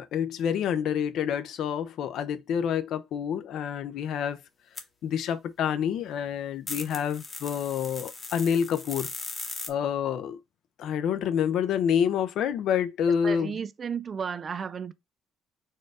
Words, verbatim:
It's very underrated. It's of uh, Aditya Roy Kapoor, and we have Disha Patani, and we have uh, Anil Kapoor. Uh, I don't remember the name of it, but It's a uh, recent one. I haven't.